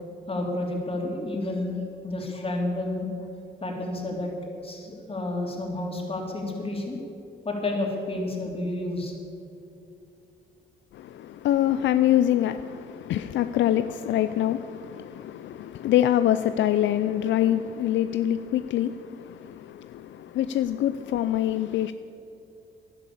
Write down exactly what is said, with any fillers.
uh, project or even just random patterns uh, that uh, somehow sparks inspiration? What kind of paints uh, do you use? Uh, I'm using a- acrylics right now. They are versatile and dry relatively quickly, which is good for my impatience.